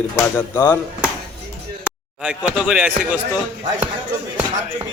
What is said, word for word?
বাজার দর ভাই কত করে আছে গোস্ত?